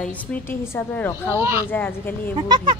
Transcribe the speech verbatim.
स्मृति हिसाबे रखाओ हो जाए आजिकाली एबो